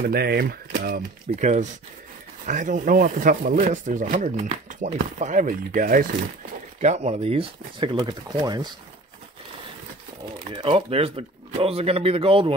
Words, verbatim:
the name um, because I don't know off the top of my list. There's one hundred twenty-five of you guys who got one of these. Let's take a look at the coins. Oh, yeah. Oh, there's the. Those are going to be the gold ones.